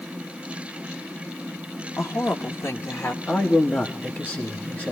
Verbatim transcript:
a horrible thing to happen. I will not take a scene.